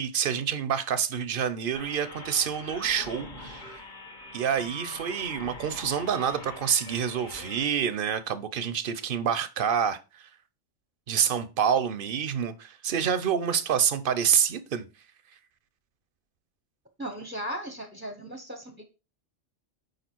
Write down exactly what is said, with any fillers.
que se a gente embarcasse do Rio de Janeiro ia acontecer o no-show. E aí foi uma confusão danada para conseguir resolver, né? Acabou que a gente teve que embarcar de São Paulo mesmo. Você já viu alguma situação parecida? Não, já, já, já vi uma situação bem